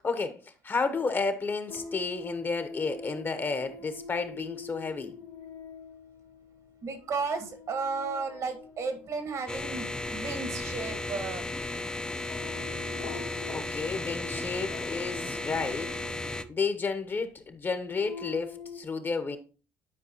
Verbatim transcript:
Okay, how do airplanes stay in their air, in the air despite being so heavy? Because uh, like airplane having wings shape. Uh, Okay, wing shape is right. They generate generate lift through their wings.